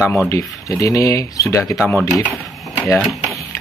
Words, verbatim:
kita modif. Jadi ini sudah kita modif ya.